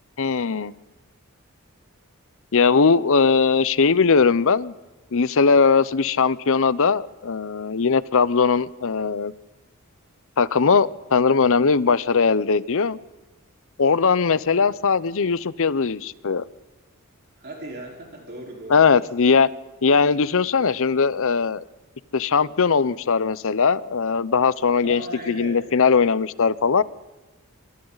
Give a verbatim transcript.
Hmm. Ya bu e, şeyi biliyorum ben. Liseler arası bir şampiyonada e, yine Trabzon'un e, takımı sanırım önemli bir başarı elde ediyor. Oradan mesela sadece Yusuf Yazıcı çıkıyor. Hadi ya. Doğru doğru. Evet, diye yani düşünsene şimdi e, işte şampiyon olmuşlar mesela. E, daha sonra Aa Gençlik Ligi'nde evet. final oynamışlar falan.